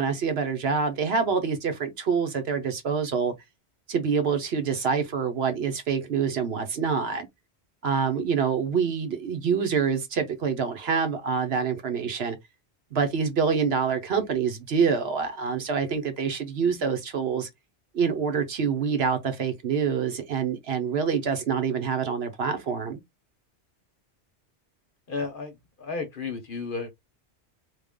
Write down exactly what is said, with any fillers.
I see a better job. They have all these different tools at their disposal to be able to decipher what is fake news and what's not. Um, you know, we d- users typically don't have uh, that information, but these billion dollar companies do. Um, so I think that they should use those tools in order to weed out the fake news and and really just not even have it on their platform. Yeah, I I agree with you. Uh,